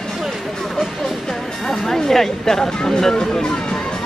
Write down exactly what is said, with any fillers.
マイヤいたらそんなとこに。